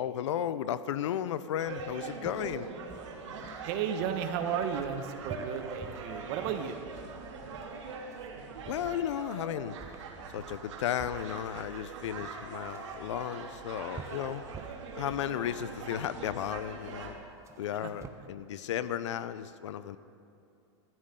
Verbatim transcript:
Oh, hello, good afternoon, my friend. How is it going? Hey Johnny, how are you? I'm super good, thank you. What about you? Well, you know, having such a good time. You know, I just finished my lunch, so you know, I have many reasons to feel happy about it. You know, we are in December now. It's one of the